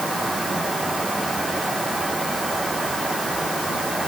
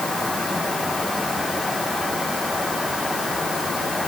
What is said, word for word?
(no speech)